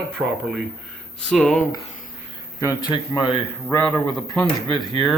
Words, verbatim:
properly. So I'm going to take my router with a plunge bit here.